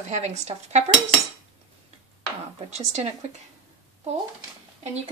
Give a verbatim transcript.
of having stuffed peppers, uh, but just in a quick bowl. And you can